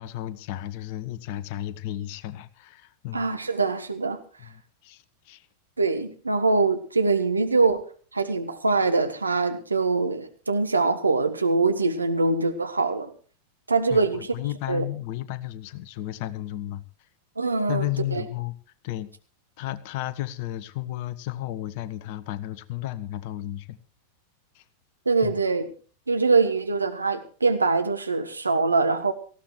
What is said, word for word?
到时候夹就是一夹夹一堆起来。嗯啊，是的，是的。嗯对，然后这个鱼就还挺快的，它就中小火煮几分钟就好了。它这个对，我我鱼片一般是，我一般就煮三煮个三分钟吧。三嗯，分钟，然对，后对它它就是出锅之后，我再给它把那个葱段给它倒进去。对对嗯对，就这个鱼就等它变白就是熟了，然后